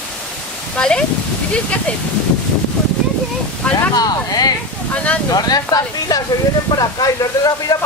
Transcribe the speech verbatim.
¿Vale? ¿Qué tienes que hacer? Al máximo. Andando. Los de esta fila se vienen para acá y los de la fila para